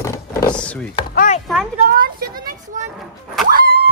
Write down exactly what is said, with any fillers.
Sweet. All right, time to go on to the next one.